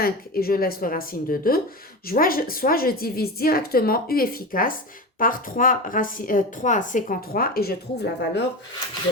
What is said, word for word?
cinq et je laisse le racine de deux, soit je divise directement U efficace par trois, euh, trois cinquante-trois et je trouve la valeur de